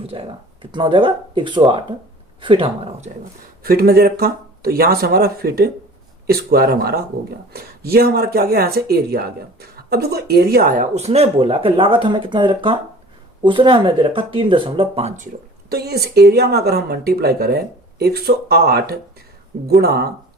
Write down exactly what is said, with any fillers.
हो जाएगा, कितना हो जाएगा एक सौ आठ फिट हमारा हो जाएगा। फिट में दे रखा तो यहां से हमारा फिट स्क्वायर हमारा हो गया। ये हमारा क्या आ गया, यहां से एरिया आ गया। अब देखो एरिया आया, उसने बोला कि लागत हमें कितना दे रखा, उसने हमें दे रखा तीन दशमलव पांच जीरो। तो ये इस एरिया में अगर हम मल्टीप्लाई करें एक सौ आठ गुणा